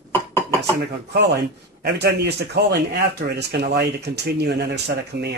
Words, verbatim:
Now semicolon colon. Every time you use the colon after it, it's going to allow you to continue another set of commands.